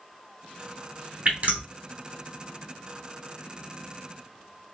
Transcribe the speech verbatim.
(no speech)